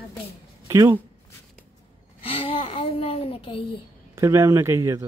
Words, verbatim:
क्यों? मैम ने कही है। फिर मैम ने कही है तो